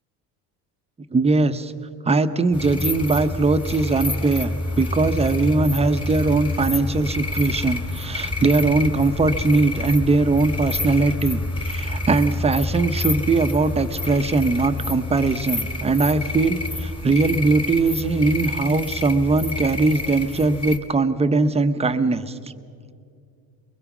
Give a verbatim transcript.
Yes, I think judging by clothes is unfair because everyone has their own financial situation, their own comfort need, and their own personality. And fashion should be about expression, not comparison. And I feel real beauty is in how someone carries themselves with confidence and kindness.